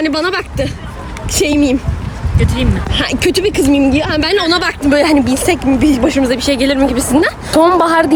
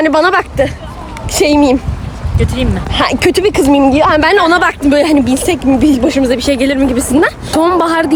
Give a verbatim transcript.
Hani bana baktı. Şey miyim? Götüreyim mi? Ha, kötü bir kız mıyım diye. Yani ben de ona baktım böyle hani bilsek mi başımıza bir şey gelir mi gibisinden. Sonbahar